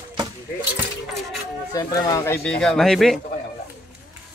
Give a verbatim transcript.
Siyempre mga kaibigan. Nahibi?